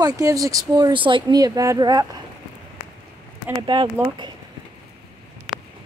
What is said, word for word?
What gives explorers like me a bad rap and a bad look